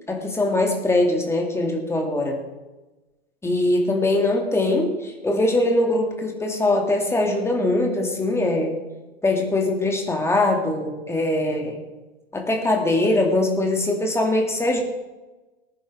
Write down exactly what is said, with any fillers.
Aqui são mais prédios, né? Aqui onde eu tô agora. E também não tem. Eu vejo ali no grupo que o pessoal até se ajuda muito, assim, é, pede coisa emprestado, é, até cadeira, algumas coisas assim, o pessoal meio que se ajuda.